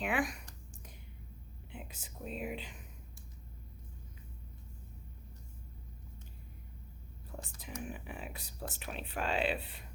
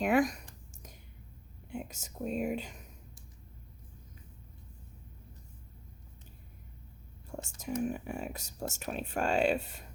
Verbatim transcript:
here, x squared plus ten x plus twenty-five